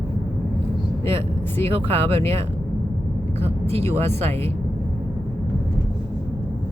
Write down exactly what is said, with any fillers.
เนี่ยสีขาวๆแบบเนี้ยที่อยู่อาศัย